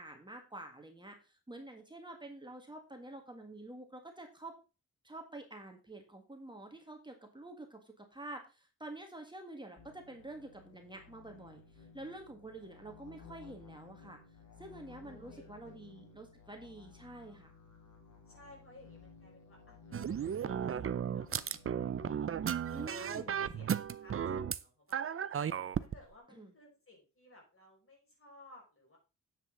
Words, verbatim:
อ่านมากกว่าอะไรเงี้ยเหมือนอย่างเช่นว่าเป็นเราชอบตอนนี้เรากำลังมีลูกเราก็จะชอบชอบไปอ่านเพจของคุณหมอที่เขาเกี่ยวกับลูกเกี่ยวกับสุขภาพตอนนี้โซเชียลมีเดียเราก็จะเป็นเรื่องเกี่ยวกับอย่างเงี้ยมาบ่อยๆแล้วเรื่องของคนอื่นเนี่ยเราก็ไม่ค่อยเห็นแล้วอะค่ะซึ่งอันเนี้ยมันรู้สึกว่าเราดีรู้สึกว่าดีใช่ค่ะใช่เพราะอย่างนี้มันกลายเป็นว่าอ่ะถ้าเกิดว่ามันคือสิ่งที่แบบเราไม่ชอบหรือว่า